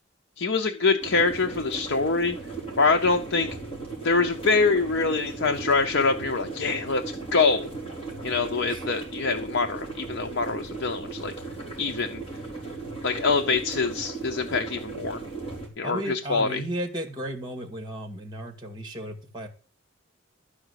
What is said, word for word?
he was a good character for the story, but I don't think there was very rarely any times Jiraiya showed up and you were like, yeah, let's go. You know, the way that you had with Madara, even though Madara was a villain, which like even like elevates his his impact even more, you know, I mean, or his quality. Um, he had that great moment when um in Naruto when he showed up to fight